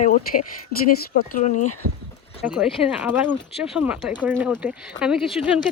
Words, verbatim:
ওঠে জিনিসপত্র নিয়ে। দেখো এখানে আবার উচ্চ সব মাথায় করে নিয়ে ওঠে। আমি কিছু জনকে